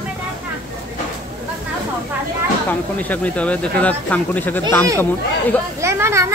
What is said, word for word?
থানকুনি শাক নিতে হবে, দেখা যাক থানকুনি শাকের দাম কেমন।